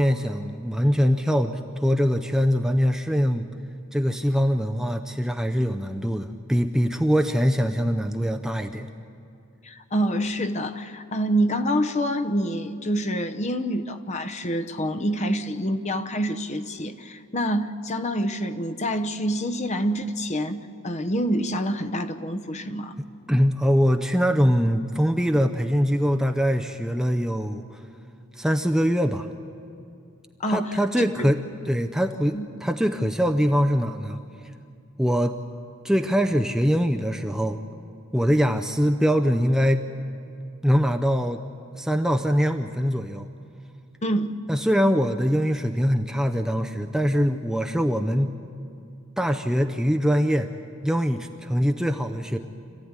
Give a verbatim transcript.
想完全跳脱这个圈子，完全适应这个西方的文化，其实还是有难度的，比比出国前想象的难度要大一点。哦，是的，呃，你刚刚说你就是英语的话，是从一开始的音标开始学起，那相当于是你在去新西兰之前，呃，英语下了很大的功夫，是吗？呃，我去那种封闭的培训机构，大概学了有三四个月吧。他哦，他最可，对，他我他最可笑的地方是哪呢？我最开始学英语的时候，我的雅思标准应该能拿到三到三点五分左右。那嗯虽然我的英语水平很差，在当时，但是我是我们大学体育专业英语成绩最好的学。